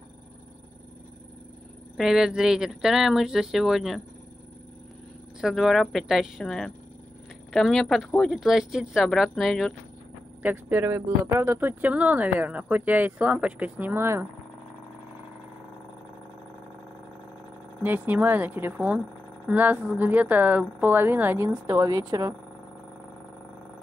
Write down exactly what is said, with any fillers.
Привет, зритель. Вторая мышь за сегодня. Со двора притащенная. Ко мне подходит, ластится, обратно идет. Как с первой было. Правда, тут темно, наверное. Хоть я и с лампочкой снимаю. Я снимаю на телефон. У нас где-то половина одиннадцатого вечера.